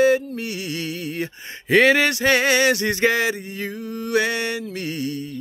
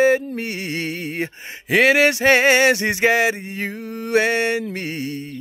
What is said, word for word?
and me. In his hands he's got you and me.